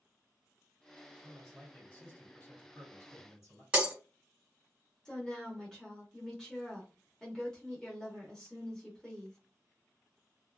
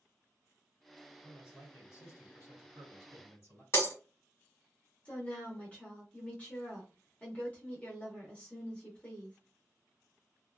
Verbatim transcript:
Most likely the system for such a purpose could have been selected. So now, my child, you may cheer up, and go to meet your lover as soon as you please.